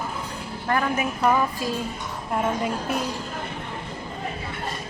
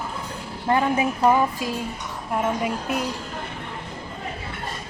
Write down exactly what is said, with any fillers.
Meron ding coffee, meron ding tea.